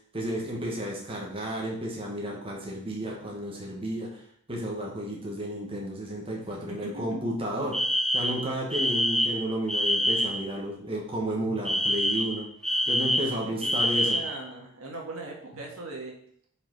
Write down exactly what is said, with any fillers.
Pues empecé a descargar, empecé a mirar cuál servía, cuál no servía, empecé a jugar jueguitos de Nintendo sesenta y cuatro en el computador. Ya nunca había tenido un Nintendo, lo mismo y empecé a mirar los- eh, cómo emular Play uno. Entonces me empezó a gustar eso. Era, era una buena época eso de